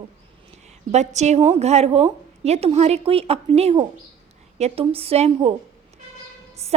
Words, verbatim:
बच्चे हो, घर हो या तुम्हारे कोई अपने हो या तुम स्वयं हो,